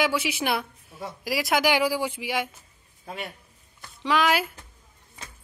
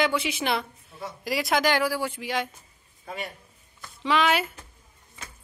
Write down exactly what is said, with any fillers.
বসিস না, এদিকে ছাদে আয়, রোদে বসবি, আয়। মা আয়।